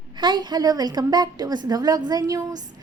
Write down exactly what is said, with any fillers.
Hi hello welcome back to Vasudha vlogs and news.